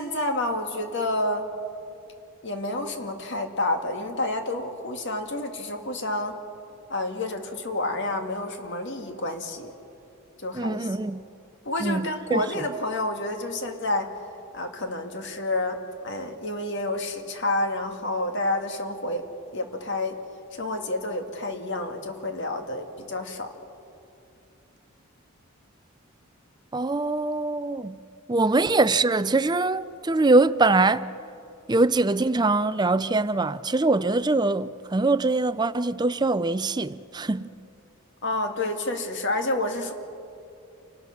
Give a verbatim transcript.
现在吧，我觉得也没有什么太大的，因为大家都互相就是只是互相，呃，约着出去玩呀，没有什么利益关系，就还嗯嗯行。嗯不过就是嗯，跟国内的确实，朋友，我觉得就现在，呃，可能就是，哎，因为也有时差，然后大家的生活也也不太，生活节奏也不太一样了，就会聊的比较少。哦，我们也是，其实就是有本来有几个经常聊天的吧。其实我觉得这个朋友之间的关系都需要维系的。哦，对，确实是，而且我是